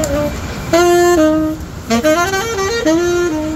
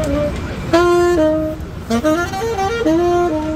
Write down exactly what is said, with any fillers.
(no speech)